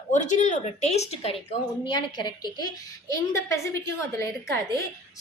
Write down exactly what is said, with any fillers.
Original ஒரு taste கிடைக்கும் உண்மையான கேரட் கேக்கு. எந்த ப்ரிசர்வேட்டிவும் அதில் இருக்காது.